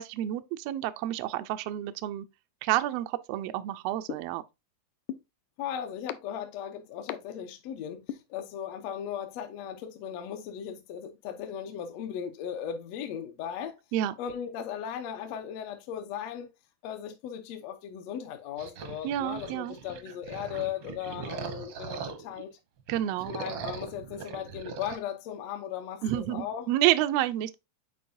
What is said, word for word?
Minuten sind, da komme ich auch einfach schon mit so 'nem klareren Kopf irgendwie auch nach Hause, ja. Also, ich habe gehört, da gibt's auch tatsächlich Studien, dass so einfach nur Zeit in der Natur zu bringen, da musst du dich jetzt t tatsächlich noch nicht mal so unbedingt, äh, äh, bewegen bei. Ja. Ähm, das alleine einfach in der Natur sein, äh, sich positiv auf die Gesundheit auswirkt, ne, Ja, dass man ja. sich da wie so erdet oder, ähm, Energie tankt. Ich Genau. meine, man muss jetzt nicht so weit gehen, die Bäume da zu umarmen oder machst du das auch? Ne, das mache ich nicht.